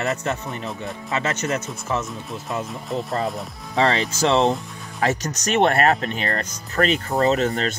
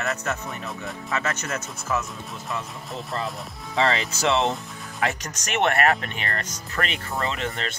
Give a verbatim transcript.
That's definitely no good. I bet you that's what's causing the, what's causing the whole problem. All right, so I can see what happened here. It's pretty corroded, and there's